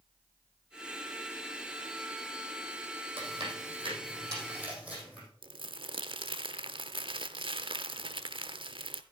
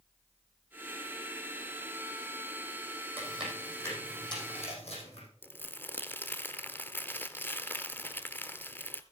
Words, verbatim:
(no speech)